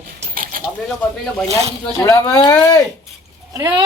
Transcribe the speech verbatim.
બબેલો બબેલો બનાવી દીધો છે. ઉડા ભાઈ અરે